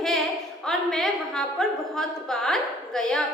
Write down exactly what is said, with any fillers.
है और मैं वहाँ पर बहुत बार गया